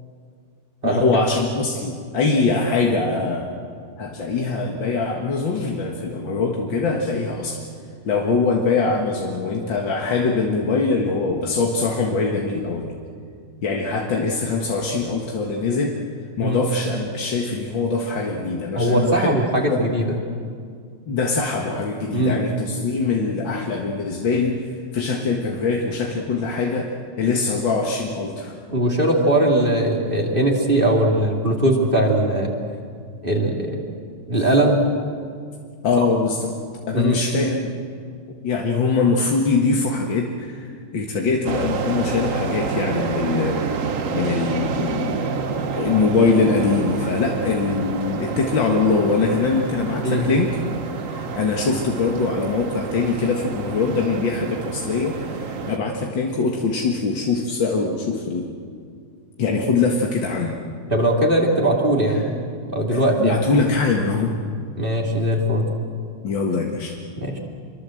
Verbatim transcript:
هو عشان أصلي أي حاجة هتلاقيها بيع امازون في الامارات وكده هتلاقيها اصلا. لو هو البيع امازون وانت حابب الموبايل اللي هو، بس هو بصراحه موبايل جميل قوي. يعني حتى الاس خمسة وعشرين الترا اللي نزل ما مم. ضافش، انا مش شايف ان هو ضاف حاجه جديده. انا هو عشان سحبوا واحد الحاجة الجديدة. ده سحبوا حاجات جديده، يعني مم. التصميم الاحلى بالنسبه لي في شكل الكاميرات وشكل كل حاجه الاس أربعة وعشرين الترا. وشالوا حوار ال ان اف سي او البلوتوث بتاع ال- ال- القلم. اه بالظبط، انا مش مم. فاهم. يعني هم المفروض يضيفوا حاجات. اتفاجئت بقى ان هم شالوا حاجات يعني من ال- من الموبايل القديم. فلا ال- اتكل على الله. وانا كمان ممكن ابعت لك مم. لينك، انا شفته برضه على موقع تاني كده في الامارات ده بيبيع حاجات اصليه. ابعت لك لينك وادخل شوفه وشوف سعره وشوف ال- يعني خد لفه كده عنه. طب لو كده يا ريت تبعتهولي يعني، او دلوقتي يعني. ابعته لك حالا اهو. ماشي زي الفل. يلا يا باشا. ماشي.